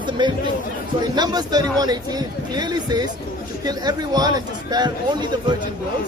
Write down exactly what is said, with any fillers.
The main thing. So in Numbers thirty-one eighteen, it clearly says to kill everyone and to spare only the virgin girls.